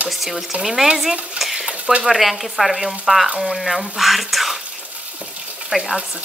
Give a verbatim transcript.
questi ultimi mesi. Poi vorrei anche farvi un, pa un, un parto ragazzi,